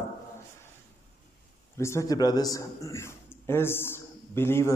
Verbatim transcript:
Respected brothers, as believers,